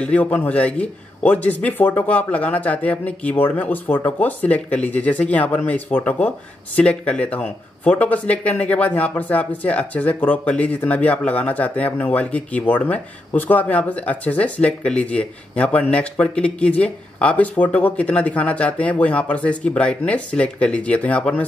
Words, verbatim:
Gallery open हो जाएगी और जिस भी फोटो को आप लगाना चाहते हैं अपने कीबोर्ड में उस फोटो को सिलेक्ट कर लीजिए। जैसे कि यहाँ पर मैं इस फोटो को सिलेक्ट कर लेता हूँ। फोटो को सिलेक्ट करने के बाद यहाँ पर से आप इसे अच्छे से क्रॉप कर लीजिए। जितना भी आप लगाना चाहते हैं अपने मोबाइल की कीबोर्ड में उसको आप यहाँ पर से अच्छे से सिलेक्ट कर लीजिए। यहाँ पर नेक्स्ट पर क्लिक कीजिए। आप इस फोटो को कितना दिखाना चाहते हैं वो यहाँ पर से इसकी ब्राइटनेस सिलेक्ट कर लीजिए। तो यहाँ पर मैं